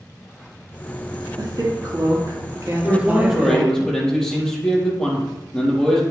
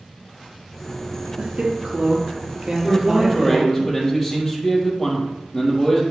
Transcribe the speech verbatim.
A thick cloak gathered by a Reformatory it was put into seems to be a good one. Then the boys